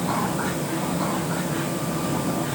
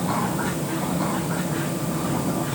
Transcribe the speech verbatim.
(no speech)